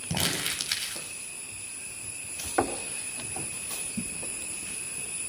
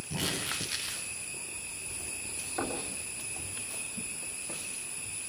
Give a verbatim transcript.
(no speech)